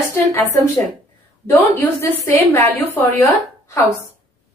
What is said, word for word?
Just an assumption. Don't use this same value for your house.